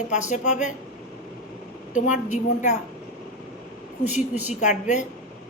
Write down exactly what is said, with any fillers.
পাশে পাবে, তোমার জীবনটা খুশি খুশি কাটবে।